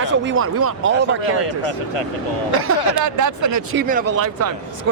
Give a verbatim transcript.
That's what we want. We want all That's of our a really characters. Impressive technical. that, that's an achievement of a lifetime. Yeah.